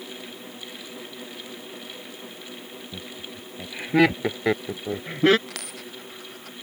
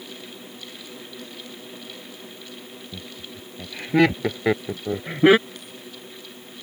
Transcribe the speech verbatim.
(no speech)